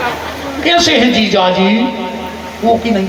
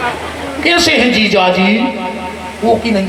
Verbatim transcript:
कैसे हैं जीजा जी? वो कि नहीं